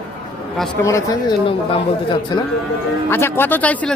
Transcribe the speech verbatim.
Customer আছে এই জন্য দাম বলতে চাচ্ছে না। আচ্ছা কত চাইছিলেন?